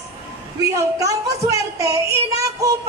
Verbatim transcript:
We have Campus Suerte in Acupa.